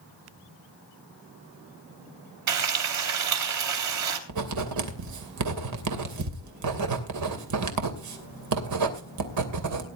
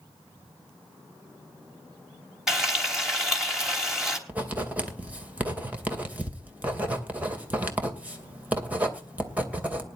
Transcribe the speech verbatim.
(no speech)